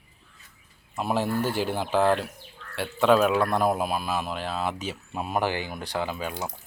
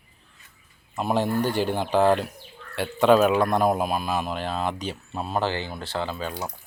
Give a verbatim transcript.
നമ്മളെന്ത് ചെടി നട്ടാലും എത്ര വെള്ളം നനവുള്ള മണ്ണാണെന്ന് പറയാം, ആദ്യം നമ്മുടെ കൈ കൊണ്ട് ശകലം വെള്ളം